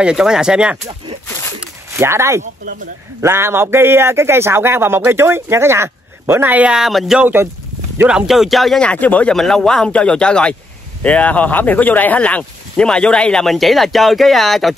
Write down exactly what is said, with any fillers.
Bây giờ cho cả nhà xem nha. Dạ đây là một cây cái cây sào ngang và một cây chuối nha cả nhà. Bữa nay mình vô trò vô đồng chơi chơi nha nhà, chứ bữa giờ mình lâu quá không chơi trò chơi rồi. Thì hồi hổm thì có vô đây hết lần, nhưng mà vô đây là mình chỉ là chơi cái trò